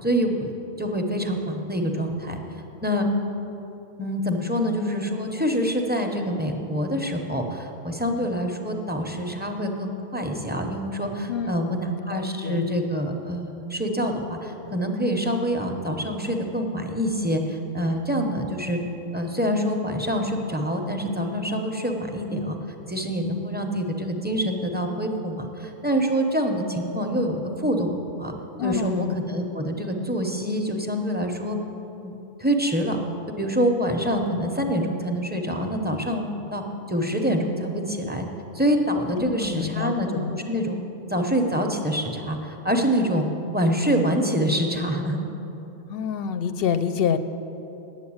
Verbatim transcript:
所以我就会非常忙的一个状态。那，嗯，怎么说呢？就是说确实是在这个美国的时候，我相对来说倒时差会更快一些啊。因为说，呃，嗯，我哪怕是这个，呃，睡觉的话，可能可以稍微啊，早上睡得更晚一些。呃，这样呢，就是，呃，虽然说晚上睡不着，但是早上稍微睡晚一点啊，其实也能够让自己的这个精神得到恢复嘛。但是说这样的情况又有一个副作用啊，就是说我可嗯。能我的这个作息就相对来说，嗯，推迟了。就比如说我晚上可能三点钟才能睡着，那早上可能到九十点钟才会起来。所以倒的这个时差呢，就不是那种早睡早起的时差，而是那种晚睡晚起的时差。嗯，理解理解。